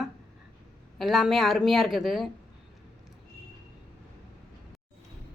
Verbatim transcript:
எல்லாமே அருமையாக இருக்குது.